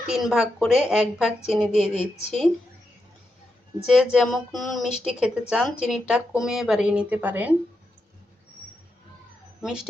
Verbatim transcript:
তিন ভাগ করে এক ভাগ চিনি দিয়ে দিচ্ছি। যে যেমন মিষ্টি খেতে চান চিনিটা কমিয়ে বাড়িয়ে নিতে পারেন। মিষ্টি